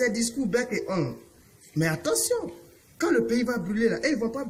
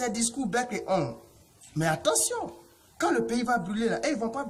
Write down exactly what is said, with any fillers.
Ces discours bec et ongle. Mais attention, quand le pays va brûler là, ils ne vont pas